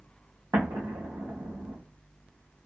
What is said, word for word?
(no speech)